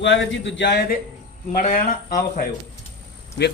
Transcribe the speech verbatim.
ਵੀਰ ਜੀ ਦੂਜਾ ਆਇਆ ਤੇ ਮੜਾ ਆ ਨਾ ਆ ਵਿਖਾਇਓ।